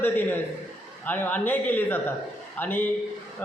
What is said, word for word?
पद्धतीनं आणि अन्याय केले जातात आणि